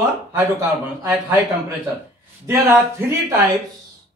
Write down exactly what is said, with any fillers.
hydrocarbons at high temperature. There are three types